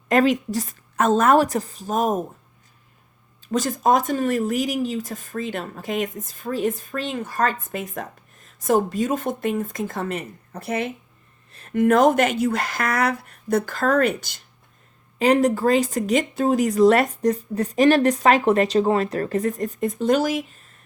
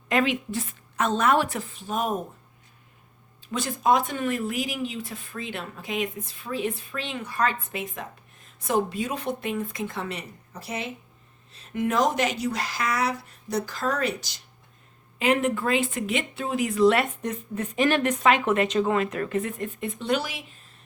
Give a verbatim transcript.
every, just allow it to flow, which is ultimately leading you to freedom. Okay. It's, it's free. It's freeing heart space up so beautiful things can come in. Okay. Know that you have the courage and the grace to get through these less, this, this end of this cycle that you're going through. Cause it's, it's, it's literally